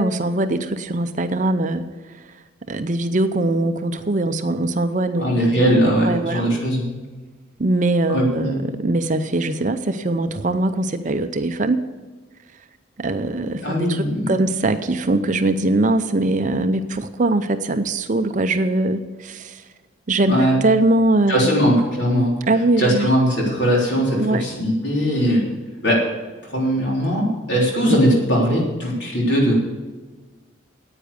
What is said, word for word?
On s'envoie des trucs sur Instagram, heu heu, des vidéos qu'on qu'on trouve et on s'en on s'envoie nos En réel, là, ouais, ouais, ce genre voilà. de choses. Mais Ouais, heu, mmh. mais ça fait, je sais pas, ça fait au moins trois mois qu'on s'est pas eu au téléphone. Heu, enfin Ah des oui, trucs mmh. comme ça qui font que je me dis: «Mince, mais heu, mais pourquoi en fait?» Ça me saoule quoi, je j'aimerais Ouais. tellement, Tu as ce manque, hem clairement. ah oui, Tu as ce oui. manque de cette relation, cette Ouais. proximité et bah, premièrement, est-ce que vous en êtes parlé toutes les deux de